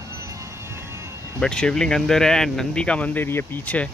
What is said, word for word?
but शिवलिंग अंदर है and Nandi का मंदिर ये पीछे